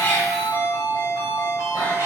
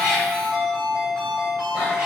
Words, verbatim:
(no speech)